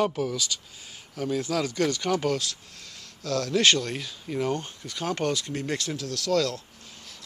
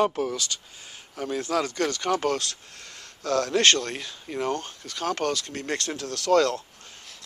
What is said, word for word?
compost. I mean, it's not as good as compost uh, initially, you know, because compost can be mixed into the soil.